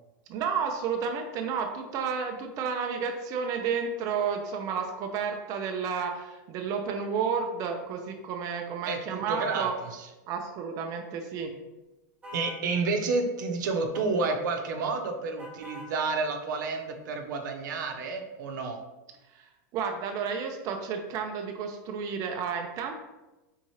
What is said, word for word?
No, assolutamente no, tutta la, tutta la navigazione dentro, insomma, la scoperta della- dell'open world, così come, come è È tutto chiamato, gratis. assolutamente sì. E, e invece ti dicevo, tu hai qualche modo per utilizzare la tua land per guadagnare o no? Guarda, allora io sto cercando di costruire Aita,